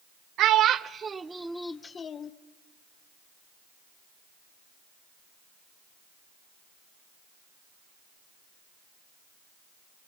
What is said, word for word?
I actually need to.